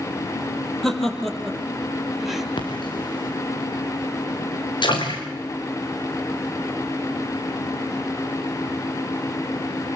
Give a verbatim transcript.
(no speech)